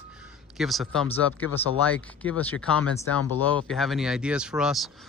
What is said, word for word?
Give us a thumbs up, give us a like, give us your comments down below if you have any ideas for us.